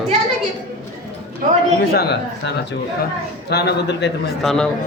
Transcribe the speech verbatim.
तुम्ही सांगा स्थानाची ओळख स्थानाबद्दल काय तर माहिती. स्थाना